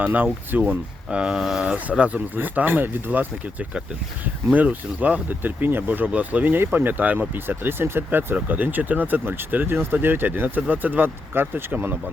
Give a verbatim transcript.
на аукціон разом з листами від власників цих картин. Миру всім, злагоди, терпіння, Божого благословення. І пам'ятаємо, п'ятдесят три сімдесят п'ять сорок один чотирнадцять нуль чотири дев'яносто дев'ять одинадцять двадцять два, карточка Монобанк.